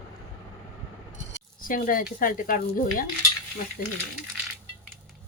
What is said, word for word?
शेंगदाण्याचे सालटे काढून घेऊया. मस्त हे